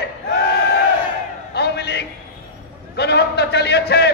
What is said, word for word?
আওয়ামী লীগ গণহত্যা চালিয়েছে।